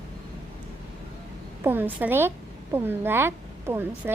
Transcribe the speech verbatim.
ปุ่ม select ปุ่ม black ปุ่ม select